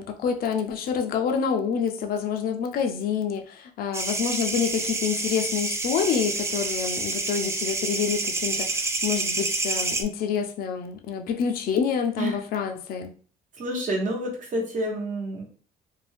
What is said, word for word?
какой-то небольшой разговор на улице, возможно, в магазине, э, возможно, были какие-то интересные истории, которые в итоге тебя привели к каким-то, может быть, э, интересным э, приключениям там во Франции. Слушай, ну вот, кстати, м,